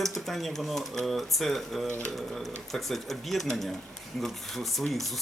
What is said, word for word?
Це питання, воно, це, так сказати, об'єднання своїх зусиль.